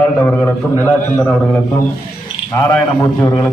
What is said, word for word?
அவர்களுக்கும் நிலாச்சந்திரன் அவர்களுக்கும் நாராயணமூர்த்தி அவர்களுக்கும்